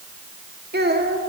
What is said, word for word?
two